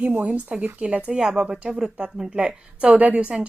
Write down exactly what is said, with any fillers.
ही मोहीम स्थगित केल्याचं याबाबतच्या वृत्तात म्हटलंय. चौदा दिवसांच्या